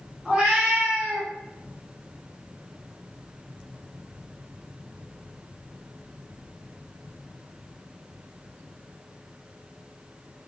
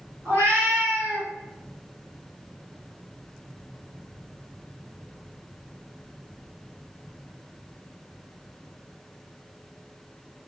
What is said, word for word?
(no speech)